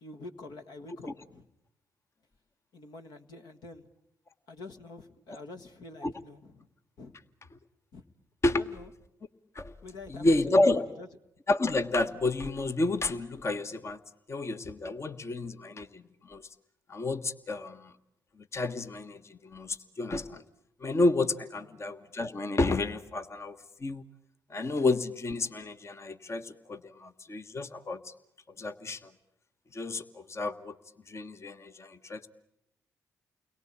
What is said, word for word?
you wake up like I wake up in the morning and then, and then I just know I just feel like you know I don't know whether it Yeah, happens it to happens, everybody. Just it happens like that, but you must be able to look at yourself and tell yourself that what drains my energy the most and what um recharges my energy the most. Do you understand? I mean, I know what I can do that will recharge my energy very fast, and I'll feel I know what drains my energy, and I try to cut them out. So it's just about observation. You just observe what drains your energy, and you try to